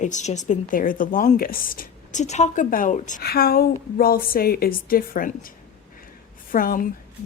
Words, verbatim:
it's just been there the longest. To talk about how Ralsei is different from